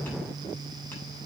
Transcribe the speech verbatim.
(no speech)